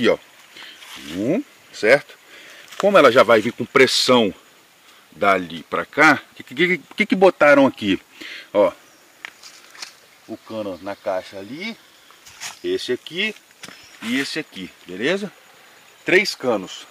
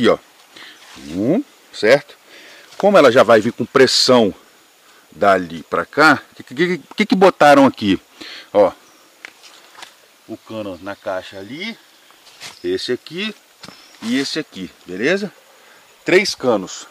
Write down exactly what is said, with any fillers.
Aqui, ó. Um, certo? Como ela já vai vir com pressão dali para cá, o que, que, que, que botaram aqui? Ó, o cano na caixa ali, esse aqui e esse aqui, beleza? Três canos.